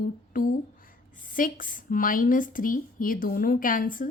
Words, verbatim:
to, six minus three, ये दोनों cancel,